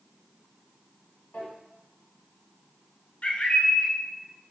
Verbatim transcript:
(no speech)